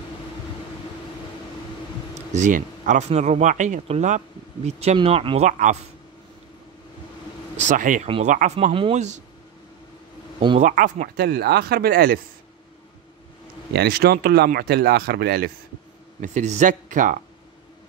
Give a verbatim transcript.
زين، عرفنا الرباعي يا طلاب بكم نوع؟ مضاعف صحيح ومضاعف مهموز ومضاعف معتل الآخر بالألف. يعني شلون طلاب معتل الآخر بالألف؟ مثل زكى